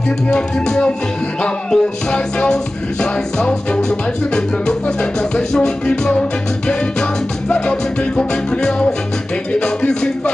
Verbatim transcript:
gib mir, gib mir. Hamburg, scheiß aus, scheiß aus. Du meinst, du nimmst der Luft, was denn das Echo und die Blau, die du kennen kann. Sag auf den Weg und gib mir auf. Denk genau, die sind